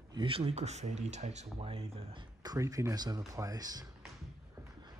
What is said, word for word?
Usually graffiti takes away the creepiness of a place,